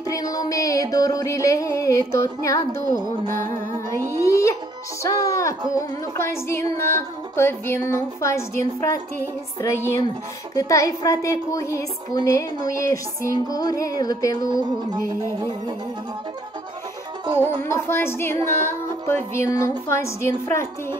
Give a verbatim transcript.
Prin dorurile tot ne adună. Și-acum nu faci din apă vin, nu faci din frate străin. Cât ai frate cui spune, nu ești singurel pe lume. Cum nu faci din apă vin, nu faci din frate